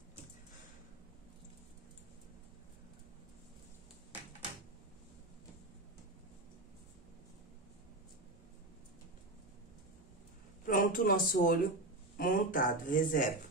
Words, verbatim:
Pronto o nosso olho montado, reserva.